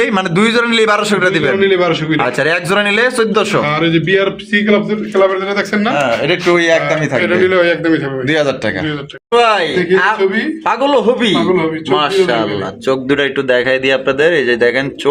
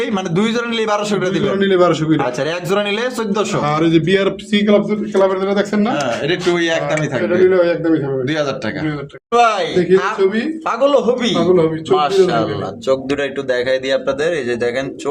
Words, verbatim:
মানে দুই জোড়া নিলে বারোশো করে দিবেন, নিলে বারোশো করে। আচ্ছা এক জোড়া নিলে চোদ্দশো। আর এই যে বিআর সি ক্লাব ক্লাবের যেটা দেখছেন না, হ্যাঁ এটা একটু ওই একদমই থাকবে, এটা নিলে ওই একদমই থাকবে দুই হাজার টাকা। ভাই ছবি পাগল হবি, পাগল হবি মাশাআল্লাহ। চোখ দুটো একটু দেখাই দিই আপনাদের, এই যে দেখেন